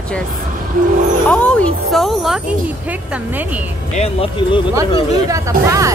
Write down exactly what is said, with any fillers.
Just, oh, he's so lucky he picked the mini. And Lucky Lou, look Lucky at her over Lou there. Got the pot.